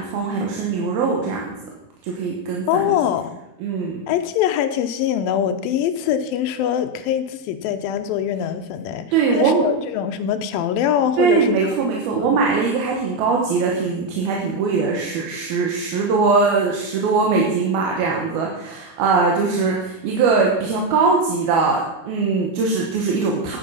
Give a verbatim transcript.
蜂还有生牛肉这样子，就可以跟粉一起哦，吃。嗯。哎，这个还挺新颖的，我第一次听说可以自己在家做越南粉的，哎，对它是有我，这种什么调料或者对，是没错没错，我买了一个还挺高级的，挺挺还挺贵的，十十十多十多美金吧，这样子，呃，就是一个比较高级的，嗯，就是就是一种汤。